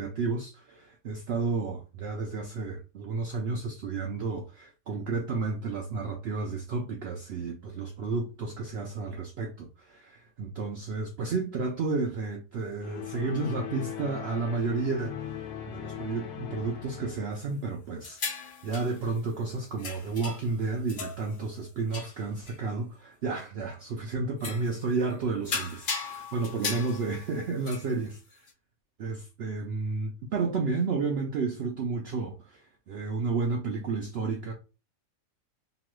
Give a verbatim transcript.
creativos. He estado ya desde hace algunos años estudiando concretamente las narrativas distópicas y pues, los productos que se hacen al respecto. Entonces, pues sí, trato de, de- de seguirles la pista a la mayoría de, de los produ- productos que se hacen, pero pues ya de pronto cosas como The Walking Dead y de tantos spin-offs que han sacado, ya, ya, suficiente para mí, estoy harto de los zombies. Bueno, por lo menos de en las series. Este, mm, pero también, obviamente, disfruto mucho eh, una buena película histórica.